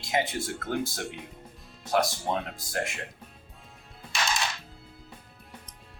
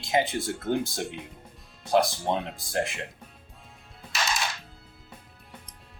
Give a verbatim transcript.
catches a glimpse of you. Plus one obsession.